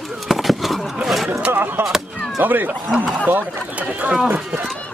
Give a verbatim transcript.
Dobrý, stop.